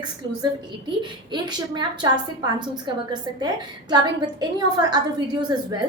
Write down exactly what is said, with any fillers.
Exclusive eighty. एक ship में आप चार से पाँच सूट्स कवर कर सकते हैं। Clubbing with any of our other videos as well.